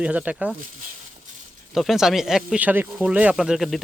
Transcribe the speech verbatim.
দুই হাজার টাকা। তো ফ্রেন্ডস আমি এক পিস শাড়ি খুলে আপনাদেরকে